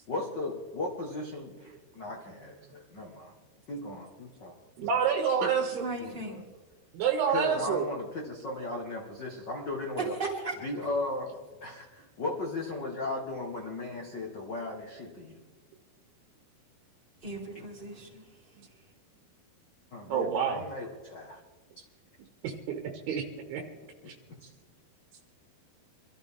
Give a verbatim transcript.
What's the what position? No, I can't ask that. Never mind. Keep going. Keep talking. No, they gonna answer. Why you can't? They gonna answer. I don't want to picture some of y'all in their positions. I'm gonna do it anyway. the uh, what position was y'all doing when the man said the wildest shit to you? Every position. Um, oh wow.